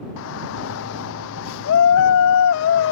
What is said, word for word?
(no speech)